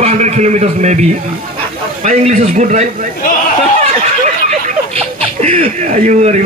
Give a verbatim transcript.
two hundred kilometers maybe. My English is good, right? Are you